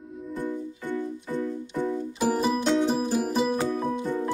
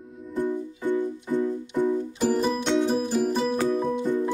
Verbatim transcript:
(no speech)